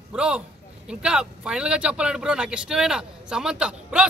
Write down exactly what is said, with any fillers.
bro ఇంకా final గా చెప్పాలంటే బ్రో నాకు ఇష్టమైన సమంత బ్రో